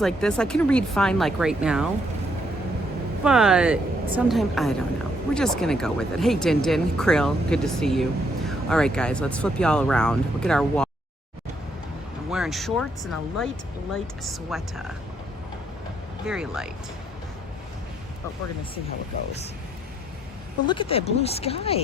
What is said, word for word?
like this. I can read fine like right now, but sometimes, I don't know. We're just gonna go with it. Hey, Din Din, Krill, good to see you. All right, guys, let's flip y'all around. Look at our wall. I'm wearing shorts and a light, light sweater. Very light. But we're gonna see how it goes. But look at that blue sky.